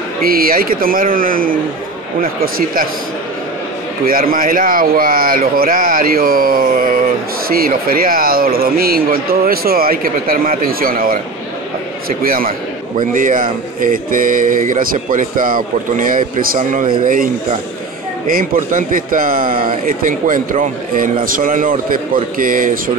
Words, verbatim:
Y hay que tomar un, unas cositas, cuidar más el agua, los horarios, sí, los feriados, los domingos, en todo eso hay que prestar más atención ahora, se cuida más. Buen día, este, gracias por esta oportunidad de expresarnos desde INTA. Es importante esta, este encuentro en la zona norte porque sobre